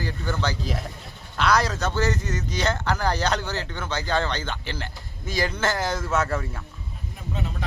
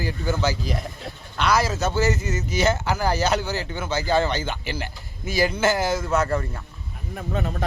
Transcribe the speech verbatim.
எட்டு பேரும் பாக்கிய ஆயிரம் சர்ப்ரைஸ் இருக்கிய ஆனால் ஏழு பேரும் எட்டு பேரும் பாக்கி அவன் வயதான் என்ன நீ என்ன இது பார்க்க அப்படிங்க